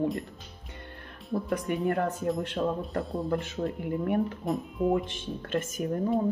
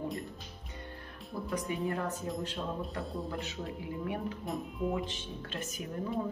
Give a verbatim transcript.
будет. Вот последний раз я вышила вот такой большой элемент. Он очень красивый. Но он